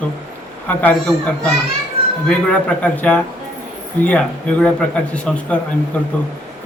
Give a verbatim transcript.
हा कार्यक्रम करताना वेगवेगळ्या प्रकारच्या क्रिया वेगवेगळ्या प्रकारचे संस्कार आम्ही करतो.